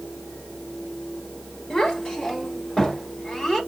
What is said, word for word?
Nothing.